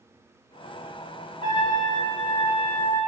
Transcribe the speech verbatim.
(no speech)